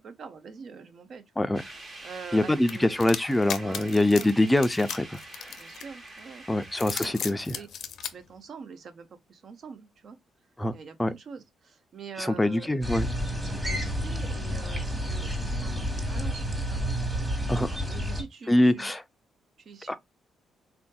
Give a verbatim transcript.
Faut le faire, bah vas-y, heu, je m'en paie, tu vois? Ouais, ouais. Il y a Heu pas d'éducation là-dessus alors, heu, il y a il y a des dégâts aussi après, quoi. Bien sûr, ouais, Ouais, sur la société aussi. ouais. Et ils se mettent ensemble, ils savent même pas pourquoi ils sont ensemble, tu vois? Il Hein, y a il y a plein ouais. de choses. Mais Ils sont pas heu, éduqués, ouais. ils sont pas éduqués et heu, ça peut ça peut finir en violence, tout ça. Hein, hein. Donc du coup, et tu tu es issu? ah